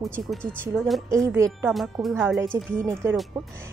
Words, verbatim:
কুচি কুচি ছিল। যেমন এই রেডটা আমার খুবই ভালো লাগছে ভি নেকের ওপর,